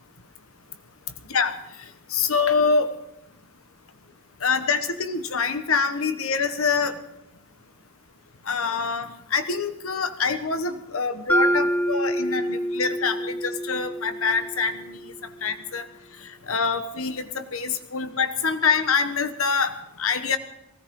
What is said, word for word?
Yeah. So uh, that's the thing. Joint family. There is a. Uh, I think uh, I was uh, uh, brought up uh, in a nuclear family. Just uh, my parents and me. Sometimes uh, uh, feel it's a peaceful, but sometimes I miss the idea